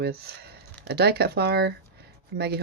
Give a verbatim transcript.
with a die cut flower from Maggie